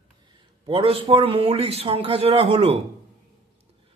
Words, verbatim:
পরস্পর মৌলিক সংখ্যাজোড়া হলো